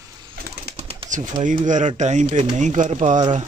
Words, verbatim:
सफाई वगैरह टाइम पे नहीं कर पा रहा।